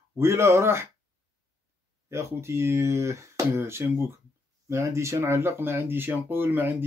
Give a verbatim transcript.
ويلا راح يا خوتي شنقولكم، ما عندي شنعلق، ما عندي شنقول، ما عندي